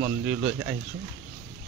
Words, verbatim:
মন্দিৰলৈ আহিছোঁ।